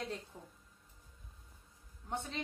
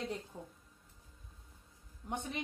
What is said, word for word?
देखो मसलिन